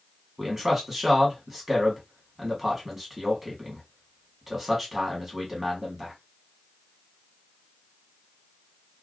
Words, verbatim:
We entrust the shard, the scarab, and the parchments to your keeping, till such time as we demand them back."